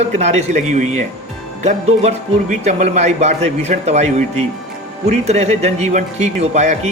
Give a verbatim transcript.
किनारे से लगी हुई हैं। गत दो वर्ष पूर्व भी चंबल में आई बाढ़ से भीषण तबाही हुई थी। पूरी तरह से जनजीवन ठीक नहीं हो पाया कि